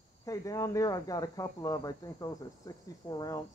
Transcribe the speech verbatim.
Okay, down there I've got a couple of, I think those are sixty-four ounce